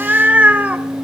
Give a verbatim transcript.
(no speech)